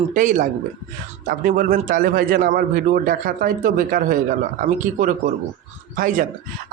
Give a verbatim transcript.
তিনটেই লাগবে। আপনি বলবেন তাহলে ভাইজান আমার ভিডিও দেখাটাই তো বেকার হয়ে গেল, আমি কি করে করব? ভাইজান